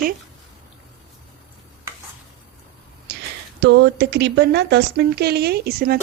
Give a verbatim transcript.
तो तकरीबन ना दस मिनट के लिए इसे मैं